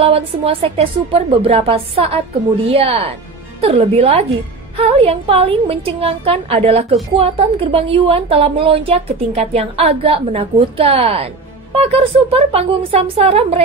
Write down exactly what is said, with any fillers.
lawan semua sekte super beberapa saat kemudian. Terlebih lagi, hal yang paling mencengangkan adalah kekuatan gerbang Yuan telah melonjak ke tingkat yang agak menakutkan. Pakar super panggung samsara mereka